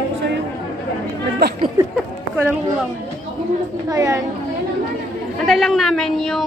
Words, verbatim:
Ako sa'yo. Nagbago. Ko alam kung bawal. So, ayan. Antay lang namin yung